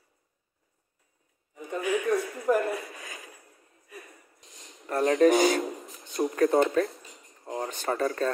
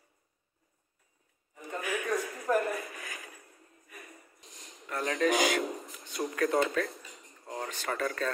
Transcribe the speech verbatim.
हल्का सा क्रिस्पी पहना है। डाला डिश सूप के तौर पे और स्टार्टर क्या